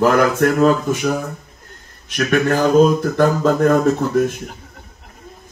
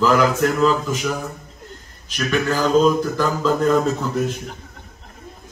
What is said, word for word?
ועל ארצנו הקדושה שבנהרות דם בניה מקודשת,